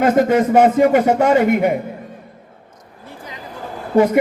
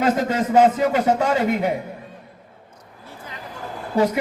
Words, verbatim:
देशवासियों को सता रही है उसके